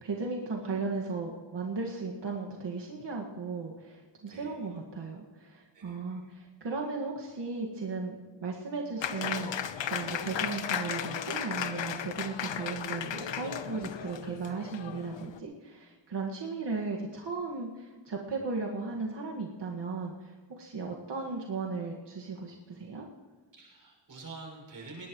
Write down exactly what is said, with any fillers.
배드민턴 관련해서 만들 수 있다는 것도 되게 신기하고 좀 새로운 것 네. 같아요. 네. 아 그러면은 혹시 지금 말씀해 주신 그런 뭐 배드민턴이라든지 아니면 배드민턴 관련된 뭐 서인 프로젝트를 개발하신 일이라든지 그런 취미를 이제 처음 접해 보려고 하는 사람이 있다면 혹시 어떤 조언을 주시고 싶으세요? 우선 배드민